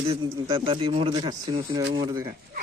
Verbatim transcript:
tadi umur dekat sini sini umur dekat